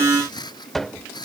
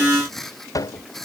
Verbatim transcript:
(no speech)